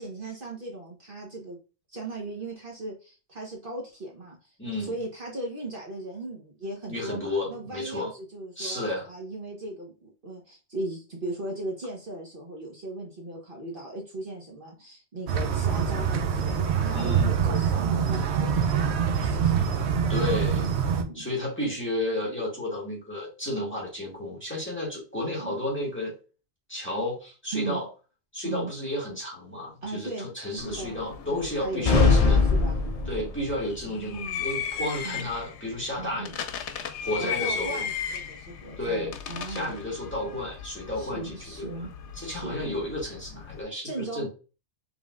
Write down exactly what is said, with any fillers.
你看像这种，它这个相当于，因为它是它是高铁嘛，所嗯。以它这运载的人也很也多嘛。那很多，没万一要是错，就是说是呀。啊，因为这个呃，这就比如说这个建设的时候有些问题没有考虑到，哎，出现什么那个自然灾害的时候，它会嗯。造成很多的这个损害的。对，嗯。所以它必须要要做到那个智能化的监控。像现在中国内好多那个桥、隧嗯，道隧道不嗯。是也很长嘛，就啊，是城对，城市的隧对，道都是要必须要它有监智能控是吧？对，必须要有自动监控。因为光是看它比如说下大雨，火哦，灾的时候道观或者是火灾，对，下雨哦。的时候倒灌，水倒灌是，进去，对吧？是，之前好像是。有一个城市，哪个是不是郑州。郑